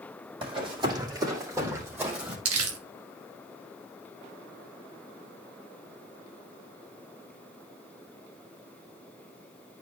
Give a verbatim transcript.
(no speech)